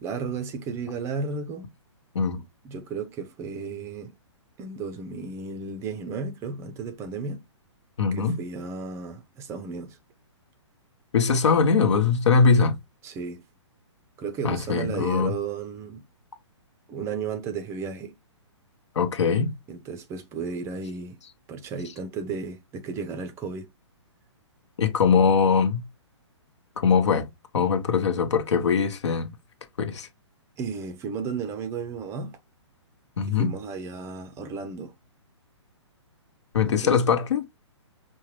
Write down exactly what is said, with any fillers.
largo, así que yo diga largo, Mm, yo creo que fue en dos mil diecinueve, creo, antes de pandemia, que ujú. fui a Estados Unidos. ¿Viste a Estados Unidos? ¿Vos tenés visa? Sí, creo que esa me Hace, la uh, dieron un año antes de ese viaje. ok. Y entonces pues pude ir ahí parchadita antes de, de que llegara el COVID. ¿Y cómo, cómo fue? ¿Cómo fue el proceso? ¿Por qué fuiste? ¿Qué fuiste? Y fuimos donde un amigo de mi mamá y Ujú. fuimos allá a Orlando. ¿Te metiste a los parques?